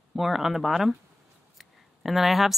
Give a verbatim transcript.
more on the bottom. And then I have